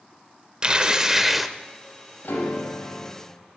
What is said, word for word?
(no speech)